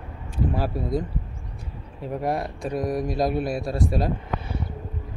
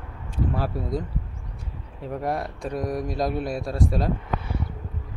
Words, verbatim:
महापेमधून. हे बघा, तर मी लागलेलो आहे आता रस्त्याला.